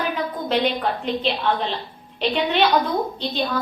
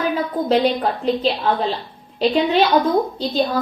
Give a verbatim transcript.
ಕಾರಣಕ್ಕೂ ಬೆಲೆ ಕಟ್ಟಲಿಕ್ಕೆ ಆಗಲ್ಲ, ಏಕೆಂದ್ರೆ ಅದು ಇತಿಹಾಸ